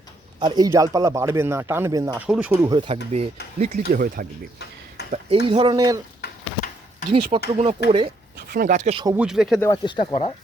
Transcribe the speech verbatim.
আর এই ডালপালা বাড়বে না, টানবে না, সরু সরু হয়ে থাকবে, লিকলিকে হয়ে থাকবে। তা এই ধরনের জিনিসপত্রগুলো করে সবসময় গাছকে সবুজ রেখে দেওয়ার চেষ্টা করা,